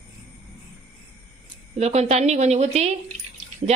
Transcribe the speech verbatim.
இதில் கொஞ்சம் தண்ணி கொஞ்சம் ஊற்றி